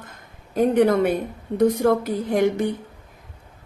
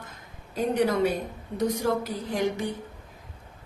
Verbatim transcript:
इन दिनों में दूसरों की हेल्प भी